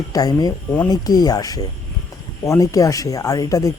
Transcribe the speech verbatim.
টাইমে অনেকেই আসে অনেকে আসে আর এটা দেখ